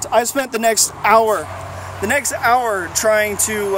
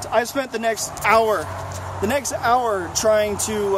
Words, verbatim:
I spent the next hour, the next hour trying to